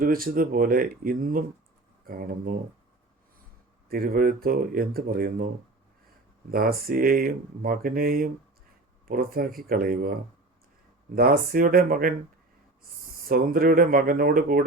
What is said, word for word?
വെച്ചതുപോലെ ഇന്നും കാണുന്നു. തിരുവെഴുത്തോ എന്തു പറയുന്നു? ദാസിയെയും മകനെയും പുറത്താക്കി കളയുക. ദാസിയുടെ മകൻ സ്വതന്ത്രയുടെ മകനോട് കൂടെ